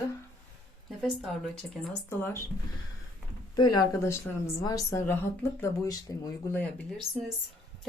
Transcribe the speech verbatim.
Nefes darlığı çeken hastalar, böyle arkadaşlarımız varsa rahatlıkla bu işlemi uygulayabilirsiniz.